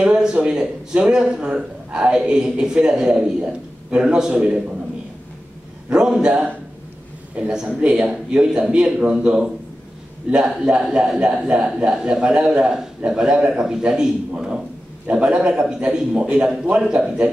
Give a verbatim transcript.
El universo viene sobre otra esferas de la vida, pero no sobre la economía. Ronda en la asamblea, y hoy también rondó, la, la, la, la, la, la, la, palabra, la palabra capitalismo, ¿no? La palabra capitalismo, el actual capitalismo,